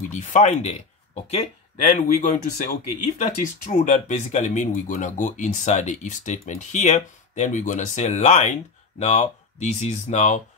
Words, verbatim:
we defined there. Okay, then we're going to say, okay, if that is true, that basically means we're gonna go inside the if statement here. Then we're gonna say line. Now this is now